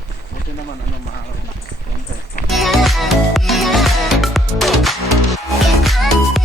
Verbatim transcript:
Buti naman ano maaraw na konti.